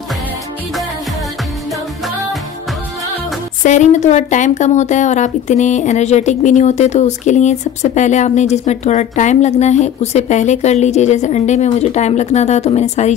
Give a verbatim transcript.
सहरी में थोड़ा टाइम कम होता है और आप इतने एनर्जेटिक भी नहीं होते, तो उसके लिए सबसे पहले आपने जिसमें थोड़ा टाइम लगना है उसे पहले कर लीजिए। जैसे अंडे में मुझे टाइम लगना था तो मैंने सारी